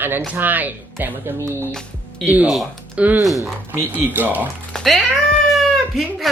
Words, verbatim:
อันนั้นใช่แต่มันจะมีอีกเหรออืมมีอีกเหรอเอ๊ะพิงค์